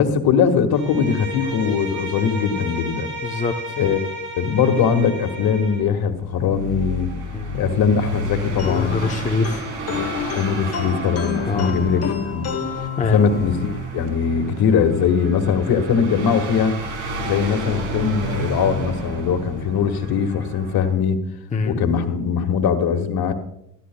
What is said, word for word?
بس كلها في اطار كوميدي خفيف وظريف جدا جدا. بالظبط. آه، برضو عندك افلام ليحيى الفخراني، افلام لاحمد زكي طبعا، نور الشريف. ونور الشريف طبعا افلام جميله جدا. افلام ايوه يعني كتيره، زي مثلا وفي افلام اتجمعوا فيها، زي مثلا فيلم العار مثلا اللي هو كان فيه نور الشريف وحسين فهمي، امم وكان محمود محمود عبد العزيز معاه.